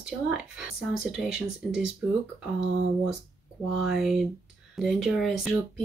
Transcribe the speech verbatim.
your life. Some situations in this book uh, was quite dangerous.